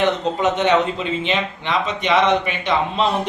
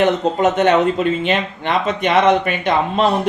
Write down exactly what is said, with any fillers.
அல்லது கொப்பளத்தில் அவதிப்படுவீங்க. நாற்பத்தி ஆறாவது பாயிண்ட், அம்மா வந்து